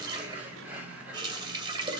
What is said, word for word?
(no speech)